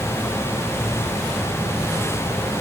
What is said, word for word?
(no speech)